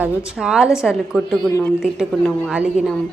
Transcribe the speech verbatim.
చాలాసార్లు కొట్టుకున్నాం, తిట్టుకున్నాము, అలిగినాం.